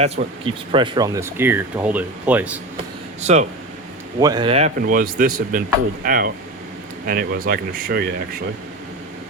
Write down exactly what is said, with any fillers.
That's what keeps pressure on this gear to hold it in place. So what had happened was this had been pulled out, and it was, I can just show you actually.